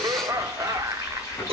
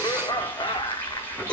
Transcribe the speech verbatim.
(no speech)